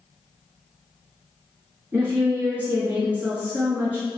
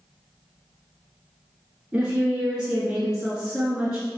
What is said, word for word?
In a few years he had made himself so much